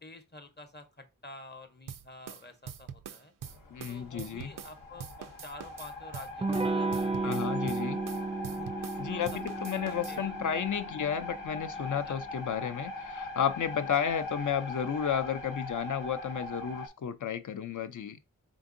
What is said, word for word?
Test हल्का-सा खट्टा और मीठा वैसा-सा होता है। तो हुँ, जी, वो भी जी। आप प चारों पाँचों राज्यों में अलग-अलग हाँ, हाँ, जी, मिलेगा। जी। जी, तो अभी तक तो सबसे मैंने पहले रसम ट्राई नहीं किया है बट मैंने सुना था अच्छा। उसके बारे में। आपने बताया है तो मैं अब ज़रूर अगर कभी जाना हुआ तो मैं ज़रूर उसको ट्राई करूँगा। जी।